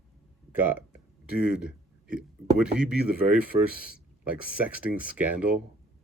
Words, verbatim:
God, dude, he, would he be the very first, like, sexting scandal